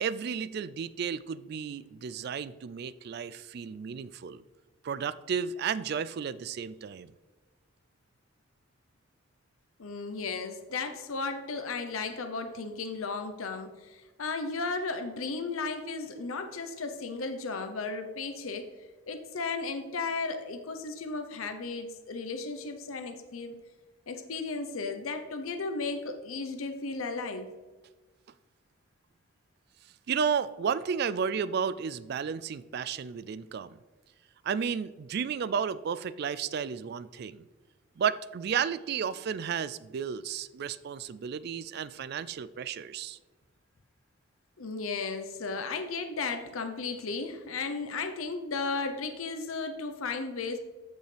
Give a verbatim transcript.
Every little detail could be designed to make life feel meaningful, productive, and joyful at the same time. Mm, yes, that's what uh, I like about thinking long term. Uh, your dream life is not just a single job or paycheck, it's an entire ecosystem of habits, relationships, and exper- experiences that together make each day feel alive. You know, one thing I worry about is balancing passion with income. I mean, dreaming about a perfect lifestyle is one thing, but reality often has bills, responsibilities, and financial pressures. Yes, uh, I get that completely, and I think the trick is uh, to find ways